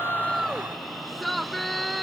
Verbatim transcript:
(no speech)